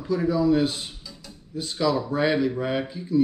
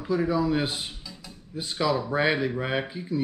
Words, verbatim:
Put it on this, this is called a Bradley rack. You can